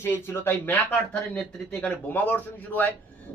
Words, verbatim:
চেয়েছিল, তাই ম্যাকআর্থারের নেতৃত্বে এখানে বোমাবর্ষণ শুরু হয়।